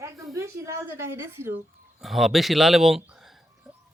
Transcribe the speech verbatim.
একদম বেশি লাল যেটা এটা ছিল। হ্যাঁ বেশি লাল এবং